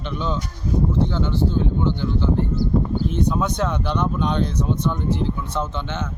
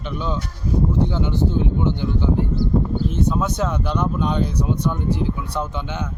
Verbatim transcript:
లో పూర్తిగా నడుస్తూ వెళ్ళిపోవడం జరుగుతుంది. ఈ సమస్య దాదాపు నాలుగైదు సంవత్సరాల నుంచి ఇది కొనసాగుతుందా